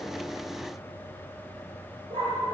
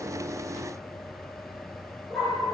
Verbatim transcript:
(no speech)